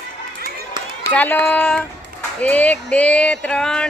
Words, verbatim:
ચાલો એક બે ત્રણ